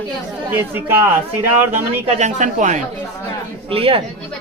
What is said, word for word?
केसिका, सिरा और धमनी का जंक्शन पॉइंट। क्लियर।